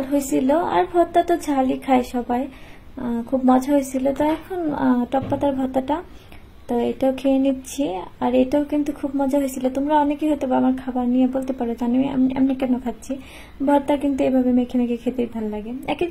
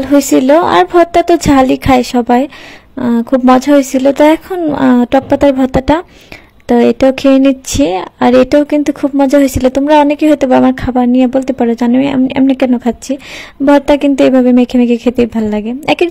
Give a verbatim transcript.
হয়েছিল আর ভর্তা তো ঝালই খায় সবাই, খুব মজা হয়েছিল। তো এখন টক পাতার ভর্তাটা তো এটাও খেয়ে নিচ্ছি, আর এটাও কিন্তু খুব মজা হয়েছিল। তোমরা অনেকেই হয়তো আমার খাবার নিয়ে বলতে পারো জানো এমনি কেন খাচ্ছি, ভর্তা কিন্তু এভাবে মেখে মেখে খেতে ভালো লাগে।